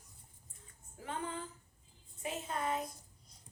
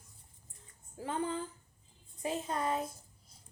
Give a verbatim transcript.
Mama, say hi.